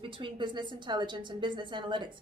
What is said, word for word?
between business intelligence and business analytics.